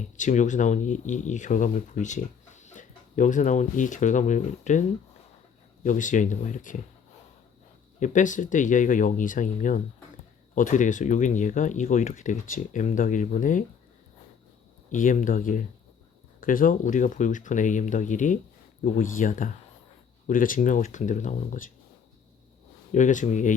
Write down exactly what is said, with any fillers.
지금 여기서 나온 이, 이, 이 결과물 보이지? 여기서 나온 이 결과물은 여기 쓰여 있는 거야. 이렇게 뺐을 때 이 아이가 영 이상이면 어떻게 되겠어? 여기는 얘가 이거 이렇게 되겠지. m 더하기 일분의 이 엠 더하기 일. 그래서 우리가 보이고 싶은 에이엠 더하기 일이 요거 이하다. 우리가 증명하고 싶은 대로 나오는 거지. 여기가 지금